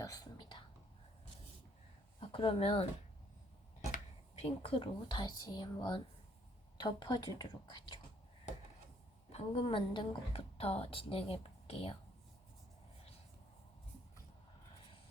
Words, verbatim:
였습니다. 아, 그러면 핑크로 다시 한번 덮어주도록 하죠. 방금 만든 것부터 진행해 볼게요.